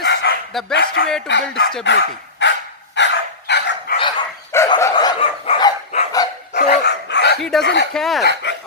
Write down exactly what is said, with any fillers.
The best way to build stability. So he doesn't care